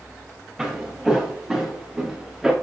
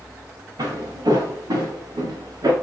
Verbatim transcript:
(no speech)